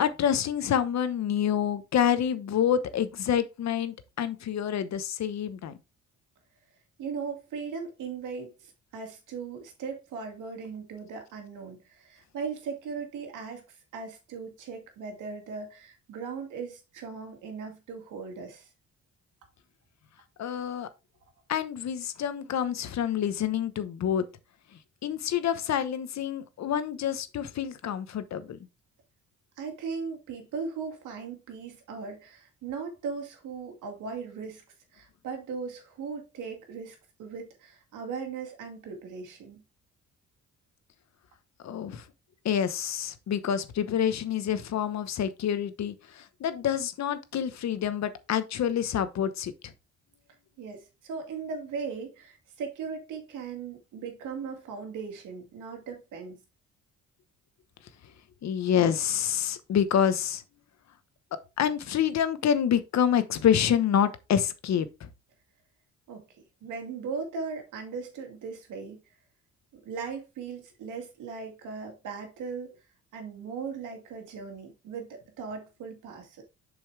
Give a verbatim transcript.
A trusting someone new carry both excitement and fear at the same time. You know, freedom invites us to step forward into the unknown, while security asks us to check whether the ground is strong enough to hold us. Uh, and wisdom comes from listening to both instead of silencing one just to feel comfortable. I think people who find peace are not those who avoid risks, but those who take risks with awareness and preparation. Oh, yes, because preparation is a form of security that does not kill freedom but actually supports it. Yes, so in the way, security can become a foundation, not a fence. Yes, because uh, and freedom can become expression, not escape. Okay, when both are understood this way, life feels less like a battle and more like a journey with thoughtful path.